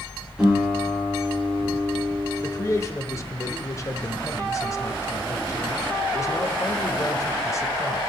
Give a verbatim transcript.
The creation of this committee, which had been pending since nineteen nineteen, was now finally granted in September.